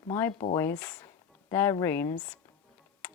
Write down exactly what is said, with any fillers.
my boys, their rooms